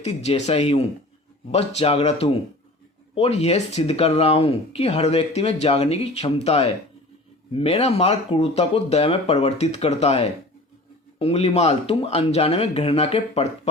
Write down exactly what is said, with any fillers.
जैसा ही हूँ, बस जागृत हूँ और यह सिद्ध कर रहा हूँ कि हर व्यक्ति में जागने की क्षमता है। मेरा मार्ग क्रूरता को दया में परिवर्तित करता है। उंगलीमाल, तुम अनजाने में घृणा के